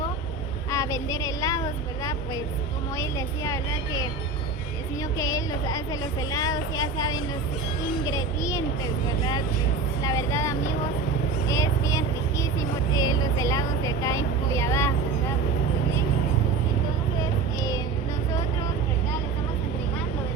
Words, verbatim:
a vender helados, ¿verdad? Pues como él decía, ¿verdad? Que el señor que él los hace los helados, ya saben los ingredientes, ¿verdad? Pues, la verdad, amigos, es bien riquísimo eh, los helados de acá en Cuyabá, ¿verdad? Muy bien. Entonces, eh, nosotros, ¿verdad? Le estamos entregando